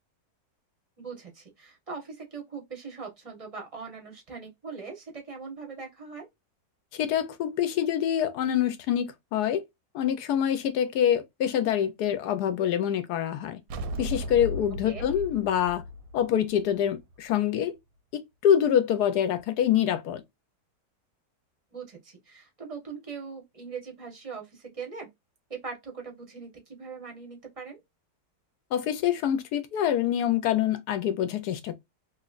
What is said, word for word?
বুঝেছি। তো অফিসে কেউ খুব বেশি স্বচ্ছন্দ বা অনানুষ্ঠানিক হলে সেটা কেমন ভাবে দেখা হয়? সেটা খুব বেশি যদি অনানুষ্ঠানিক হয়, অনেক সময় সেটাকে পেশাদারিত্বের অভাব বলে মনে করা হয়। বিশেষ করে ওকে। ঊর্ধ্বতন বা অপরিচিতদের সঙ্গে একটু দূরত্ব বজায় রাখাটাই নিরাপদ। বুঝেছি। তো নতুন কেউ ইংরেজি ভাষী অফিসে গেলে এই পার্থক্যটা বুঝে নিতে কিভাবে মানিয়ে নিতে পারেন? অফিসের সংস্কৃতি আর নিয়মকানুন আগে বোঝার চেষ্টা